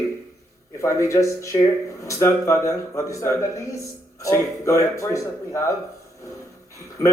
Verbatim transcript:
If I may just share. What's that, Father? What is that? The list Sige, of the members that we have.